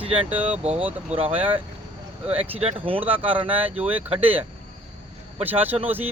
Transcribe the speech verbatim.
Accident ਬਹੁਤ ਬੁਰਾ ਹੋਇਆ। ਐਕਸੀਡੈਂਟ ਹੋਣ ਦਾ ਕਾਰਨ ਹੈ ਜੋ ਇਹ ਖੱਡੇ ਆ। ਪ੍ਰਸ਼ਾਸਨ ਨੂੰ ਅਸੀਂ